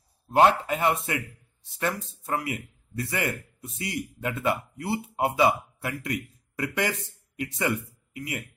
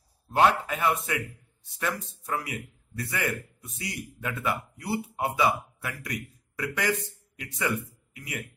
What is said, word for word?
What I have said stems from a desire to see that the youth of the country prepares itself in a